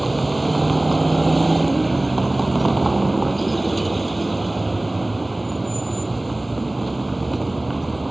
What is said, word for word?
(no speech)